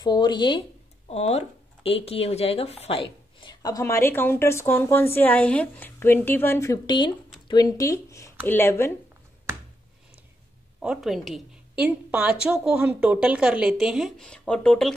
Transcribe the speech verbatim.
Four ये और एक ये हो जाएगा फाइव। अब हमारे काउंटर्स कौन कौन से आए हैं, twenty one, fifteen, twenty, eleven और ट्वेंटी। इन पांचों को हम टोटल कर लेते हैं और टोटल